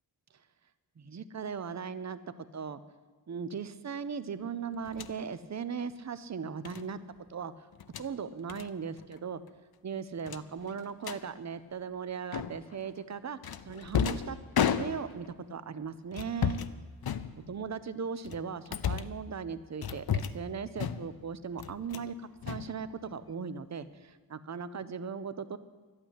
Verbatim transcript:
身近で話題になったこと、うん、実際に自分の周りで エスエヌエス 発信が話題になったことはほとんどないんですけど、ニュースで若者の声がネットで盛り上がって政治家がそれに反応した例を見たことはありますね。お友達同士では社会問題について エスエヌエス で投稿してもあんまり拡散しないことが多いので、なかなか自分ごとと